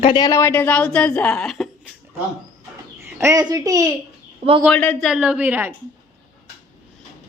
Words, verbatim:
कद्याला वाटे जाऊचा जा अय सुटी वो गोल्डन चाललो फिराक